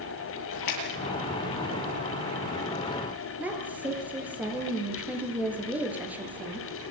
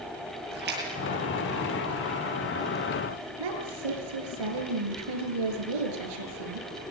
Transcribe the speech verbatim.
Yeah, six, six, seven, twenty years of age, I should say.